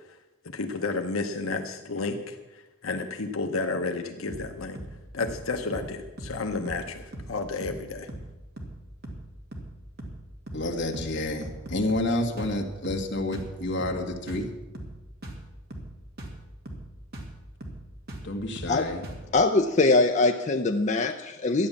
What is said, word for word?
the people that are missing that link, and the people that are ready to give that link. That's that's what I do. So I'm the matcher all day, every day. Love that, G A. Anyone else want to let us know what you are out of the three? Don't be shy. I, I would say I, I tend to match, at least